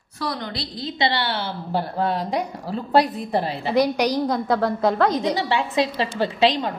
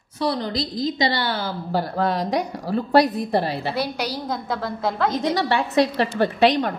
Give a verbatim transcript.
So ನೋಡಿ ಈ ತರ ಬರ ಅಂದ್ರೆ ಲುಕ್ ವೈಸ್ ಈ ತರ ಇದೆ. ಅದೇನ್ ಟೈಯಿಂಗ್ ಅಂತ ಬಂತಲ್ವಾ, ಇದನ್ನ ಬ್ಯಾಕ್ ಸೈಡ್ ಕಟ್ಬೇಕು, ಟೈ ಮಾಡ್ಬೇಕು.